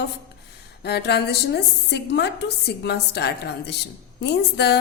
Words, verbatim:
of uh, transition is sigma to sigma star transition. Means the